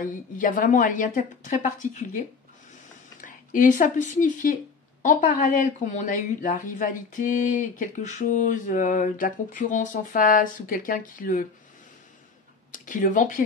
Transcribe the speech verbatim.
Il y a vraiment un lien très particulier. Et ça peut signifier, en parallèle, comme on a eu la rivalité, quelque chose, euh, de la concurrence en face, ou quelqu'un qui le, qui le vampirise.